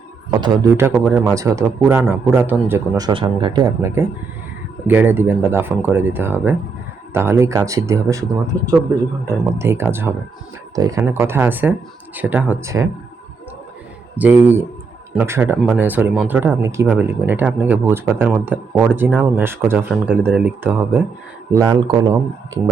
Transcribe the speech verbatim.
অথবা দুইটা কবরের মাঝে অথবা পুরানা পুরাতন যে কোনো শ্মশান ঘাটে আপনাকে গেড়ে দিবেন বা দাফন করে দিতে হবে, তাহলেই কাজ সিদ্ধি হবে। শুধুমাত্র চব্বিশ ঘন্টার মধ্যেই কাজ হবে। তো এখানে কথা আছে, সেটা হচ্ছে যেই নকশাটা মানে সরি মন্ত্রটা আপনি কিভাবে লিখবেন, এটা আপনাকে ভোজ পাতার মধ্যে অরিজিনাল মেশকো জাফরান কালি দ্বারা লিখতে হবে। লাল কলম কিংবা